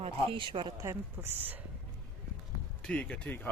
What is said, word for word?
Madheshwara temples. ठीक है ठीक है